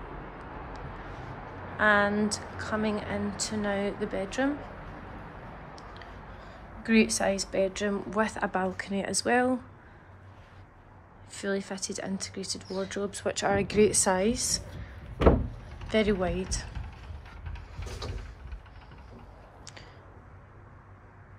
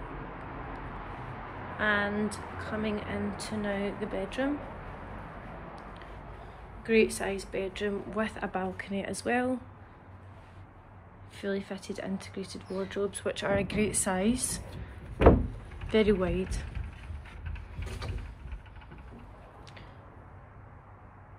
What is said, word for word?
And coming into now the bedroom. Great size bedroom with a balcony as well. Fully fitted integrated wardrobes, which are a great size. Very wide.